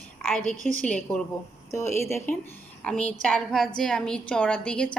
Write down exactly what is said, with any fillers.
আর রেখে সেলাই করব। তো এই দেখেন আমি চার ভাঁজে আমি চওড়ার দিকে